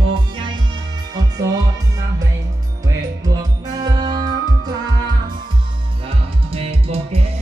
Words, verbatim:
ออกใหญ่อดสอนนะให้แหวกหลวงน้ำตาลาให้บอกแก